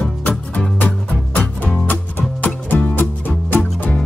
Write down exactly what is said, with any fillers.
(no speech)